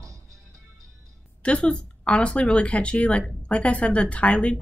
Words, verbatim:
This was honestly really catchy. Like like I said, the Ty Lee